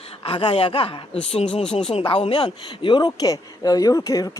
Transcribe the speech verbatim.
아가야가 숭숭숭숭 나오면 요렇게 요렇게 요렇게